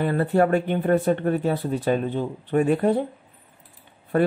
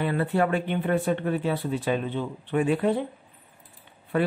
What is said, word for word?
અહીંયા નથી આપણે કીમ ફ્રેમ સેટ કરી ત્યાં સુધી ચાલ્યું. જો જો એ દેખાય છે.